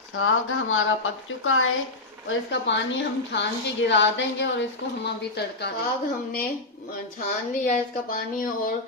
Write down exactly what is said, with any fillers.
साग हमारा पक चुका है और इसका पानी हम छान के गिरा देंगे और इसको हम अभी तड़का देंगे। साग हमने छान लिया इसका पानी और